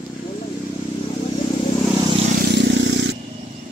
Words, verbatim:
(no speech)